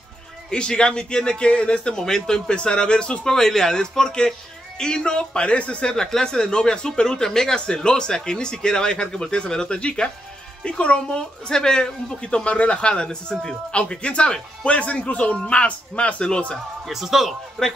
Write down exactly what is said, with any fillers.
Ishigami tiene que en este momento empezar a ver sus probabilidades porque Ino parece ser la clase de novia super ultra mega celosa que ni siquiera va a dejar que voltees a ver a otra chica. Y Koromo se ve un poquito más relajada en ese sentido. Aunque quién sabe, puede ser incluso aún más, más celosa. Y eso es todo.